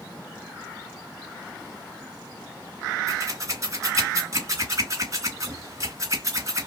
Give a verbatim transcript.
(no speech)